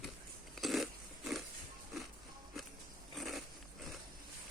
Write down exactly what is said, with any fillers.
(no speech)